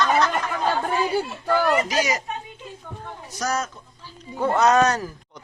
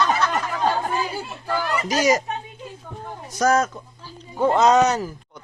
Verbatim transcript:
Hindi. Sa kuan.